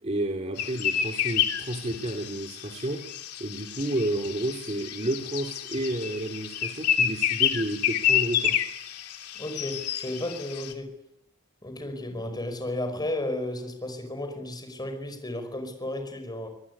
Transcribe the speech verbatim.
et euh, après ils le transmettaient à l'administration. Et du coup, euh, en gros, c'est le trans et euh, l'administration qui décidaient de te prendre ou pas. Ok, je savais pas que. Ok, ok, ok, bon, intéressant. Et après, euh, ça se passait comment? Tu me disais que sur rugby, c'était genre comme sport-études, genre.